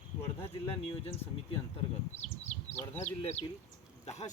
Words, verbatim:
वर्धा जिल्हा नियोजन समिती अंतर्गत वर्धा जिल्ह्यातील दहा